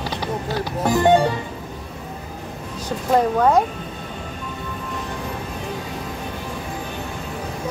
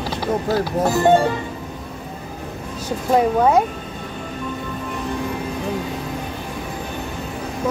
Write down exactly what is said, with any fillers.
Go play ball. Should play what?